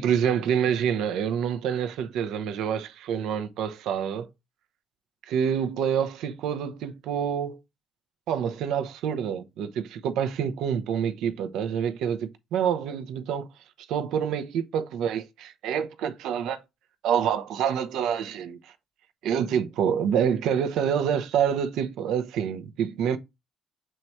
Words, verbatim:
Por exemplo, imagina, eu não tenho a certeza, mas eu acho que foi no ano passado que o playoff ficou do tipo, pá, uma cena absurda. Do tipo, ficou para cinco um para uma equipa, estás a ver que era tipo, como é óbvio, tipo, então estou a pôr uma equipa que vem a época toda a levar porrada a toda a gente. Eu, tipo, da cabeça deles deve estar do tipo assim, tipo, mesmo.